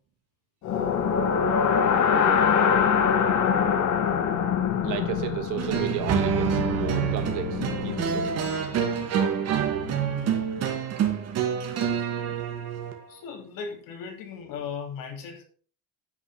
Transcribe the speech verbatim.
Like I said, the social media only gets more complex each day. So, like preventing uh, mindset